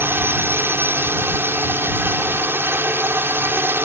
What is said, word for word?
(no speech)